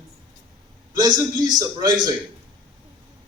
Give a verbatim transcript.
pleasantly surprising